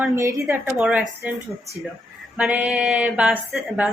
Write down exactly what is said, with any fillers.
আমার মেয়েরই তো একটা বড় অ্যাক্সিডেন্ট হচ্ছিল, মানে বাস